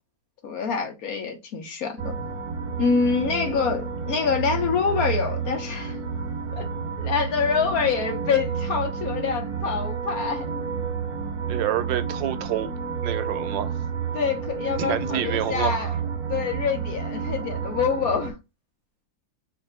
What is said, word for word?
Toyota 觉得也挺悬的。嗯，那个那个 Land Rover 有，但是 Land Rover 也是被超车辆淘汰，也是被偷偷那个什么吗？对，可要不要考虑一下？对，瑞典瑞典的 Volvo。